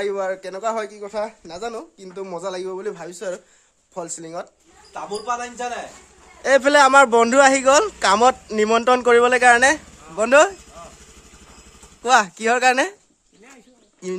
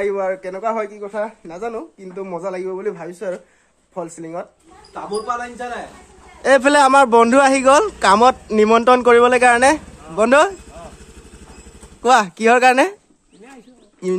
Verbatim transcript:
এইবাৰ কেনেকুৱা হয় কি কথা নাজানো কিন্তু মজা লাগিব বুলি ভাবিছো আৰু ফল সিলিংত তামোল পান আনছা নাই এইফালে আমাৰ বন্ধু আহি গল কামত নিমন্ত্ৰণ কৰিবলৈ কাৰণে বন্ধু কোৱা কিহৰ কাৰণে